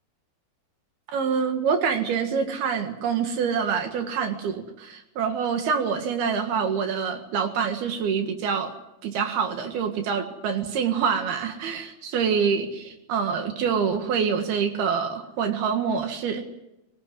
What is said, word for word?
嗯，我感觉是看公司的吧，就看组。然后像我现在的话，我的老板是属于比较比较好的，就比较人性化嘛，所以呃就会有这一个混合模式。